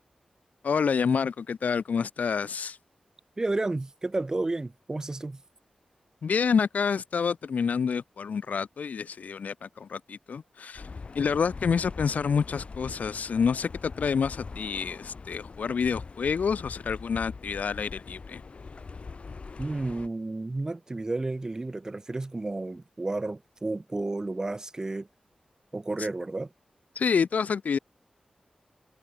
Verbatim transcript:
Hola, ya Marco, ¿qué tal? ¿Cómo estás? Bien, Adrián, ¿qué tal? ¿Todo bien? ¿Cómo estás tú? Bien, acá estaba terminando de jugar un rato y decidí unirme acá un ratito. Y la verdad es que me hizo pensar muchas cosas. No sé qué te atrae más a ti, este, jugar videojuegos o hacer alguna actividad al aire libre. Mm, una actividad al aire libre, ¿te refieres como jugar fútbol o básquet o correr, verdad? Sí, todas las actividades.